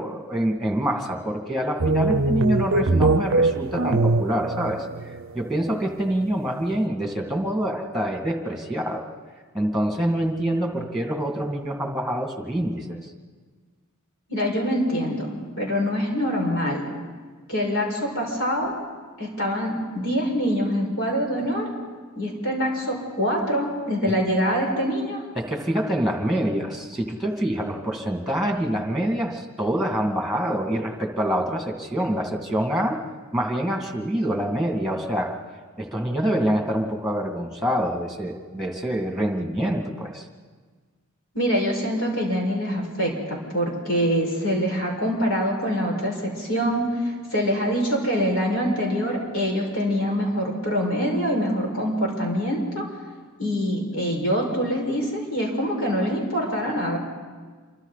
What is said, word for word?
en, en masa, porque a la final este niño no, res, no me resulta tan popular, ¿sabes? Yo pienso que este niño más bien, de cierto modo, hasta es despreciado. Entonces no entiendo por qué los otros niños han bajado sus índices. Mira, yo no entiendo, pero no es normal que el lapso pasado estaban diez niños en cuadro de honor y este lapso cuatro desde la llegada de este niño. Es que fíjate en las medias, si tú te fijas, los porcentajes y las medias, todas han bajado. Y respecto a la otra sección, la sección A, más bien ha subido la media. O sea, estos niños deberían estar un poco avergonzados de ese, de ese rendimiento, pues. Mira, yo siento que ya ni les afecta porque se les ha comparado con la otra sección, se les ha dicho que en el año anterior ellos tenían mejor promedio y mejor comportamiento y ellos, tú les dices, y es como que no les importara nada.